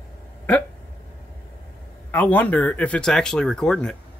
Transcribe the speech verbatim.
I wonder if it's actually recording it.